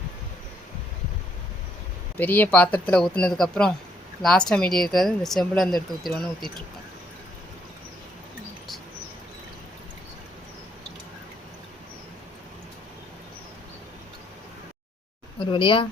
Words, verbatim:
பெரிய பாத்திரத்தில் ஊற்றுனதுக்கப்புறம் லாஸ்ட்டாக மீதி இருக்கிறது இந்த செம்பில் இருந்து எடுத்து ஊற்றிடுவோன்னு ஊற்றிட்டுருக்கோம். ஒரு வழியாக